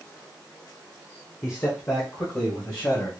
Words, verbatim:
He stepped back quickly with a shudder.